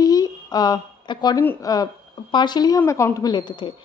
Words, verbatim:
ही according partially हम account में लेते थे।